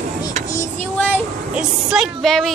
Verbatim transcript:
The easy way? It's like very